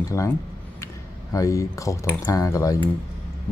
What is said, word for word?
kháng hay khâu thầu tha cái này